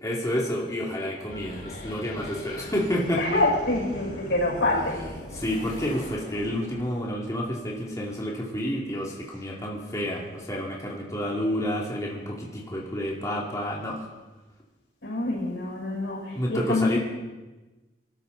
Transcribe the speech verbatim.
Eso, eso, y ojalá y comida, es lo que más espero. Sí, sí, que no falte. Sí, porque uf, es que el último, la última fiesta de quince años a la que fui, Dios, qué comida tan fea. O sea, era una carne toda dura, salía un poquitico de puré de papa, no. Uy, no, no, no. Me Y tocó como, salir.